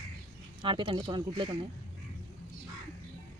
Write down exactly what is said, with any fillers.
ఆడిపోతండి చూడండి, గుడ్లు అయితే ఉన్నాయి.